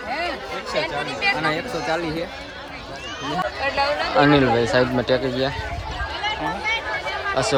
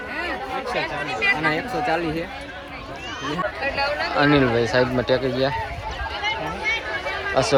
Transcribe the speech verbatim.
આના એકસો ચાલીસ છે. અનિલભાઈ સાઈડમાં ટેકી ગયા. અશોક